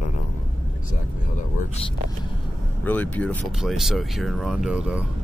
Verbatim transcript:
I don't know exactly how that works. Really beautiful place out here in Rondeau, though.